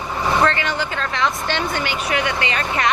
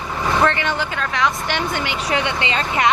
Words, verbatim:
We're gonna look at our valve stems and make sure that they are capped.